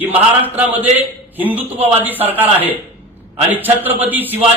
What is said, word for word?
की महाराष्ट्रामध्ये हिंदुत्ववादी सरकार आहे आणि छत्रपती शिवाजी